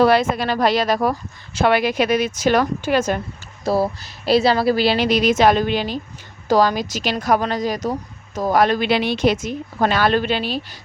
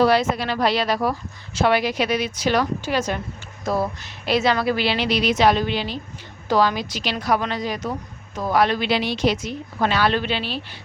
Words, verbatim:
তো গাইস এখানে ভাইয়া দেখো সবাইকে খেতে দিচ্ছিল, ঠিক আছে। তো এই যে আমাকে বিরিয়ানি দিয়ে দিয়েছে, আলু বিরিয়ানি। তো আমি চিকেন খাবো না যেহেতু, তো আলু বিরিয়ানিই খেয়েছি। ওখানে আলু বিরিয়ানি